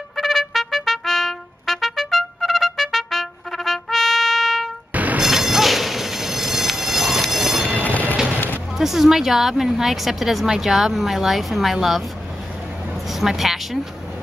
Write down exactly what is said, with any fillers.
This is my job, and I accept it as my job and my life and my love. This is my passion.